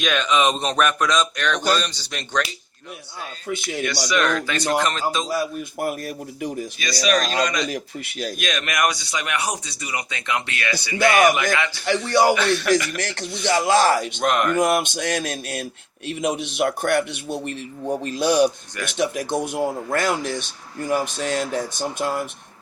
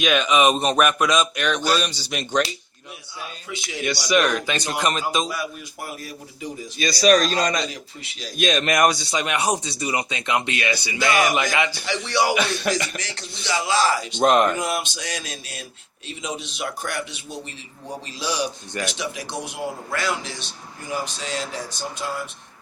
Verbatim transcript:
Yeah, uh, we're going to wrap it up. Eric okay. Williams has been great. You know Man, what I'm saying? I appreciate it, yes, sir. Dude. Thanks you know, for coming I'm through. I'm glad we was finally able to do this. Yes, man. sir. You know, I, I really I, appreciate it. Yeah, man. I was just like, man, I hope this dude don't think I'm BSing, man. nah, like, man. I, hey, we always busy, man, because we got lives. Right. You know what I'm saying? And and even though this is our craft, this is what we what we love. Exactly. The stuff that goes on around this. You know what I'm saying? That sometimes